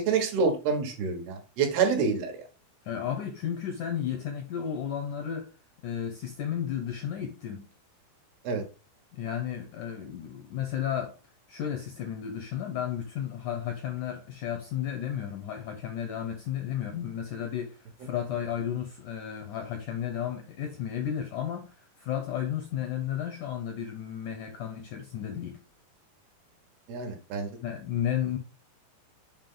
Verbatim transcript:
yeteneksiz olduklarını düşünüyorum ya. Yeterli değiller ya. E abi çünkü sen yetenekli olanları e, sistemin dışına ittin. Evet. Yani e, mesela şöyle sistemin dışına ben bütün ha- hakemler şey yapsın diye demiyorum. Ha- hakemliğe devam etsin diye demiyorum. Mesela bir Fırat Ay Aydınus e, ha- hakemliğe devam etmeyebilir ama Fırat Aydınus ne- neden şu anda bir M H K'nın içerisinde değil? Yani bence Ne, ne,